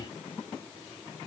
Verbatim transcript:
(no speech)